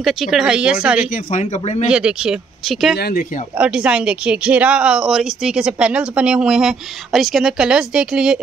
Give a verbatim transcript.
कच्ची कढ़ाई है सारी, फाइन कपड़े में, ये देखिए ठीक है, देखिए आप और डिज़ाइन देखिए, घेरा और इस तरीके से पैनल्स बने हुए हैं और इसके अंदर कलर्स देख लिए।